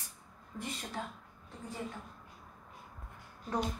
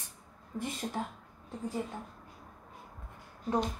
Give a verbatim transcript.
Иди сюда. Ты где там? До.